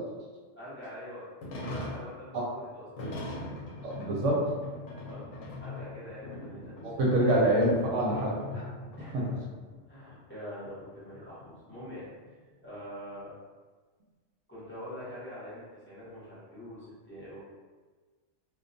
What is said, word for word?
ارجع ايوه صح بالظبط. ارجع كده ايام المدرسه. ممكن ترجع لايام طبعا لحد يا لابد من العبوس. المهم يعني آه كنت هقول لك ارجع لايام التسعينات ومش عارف ايه والستينات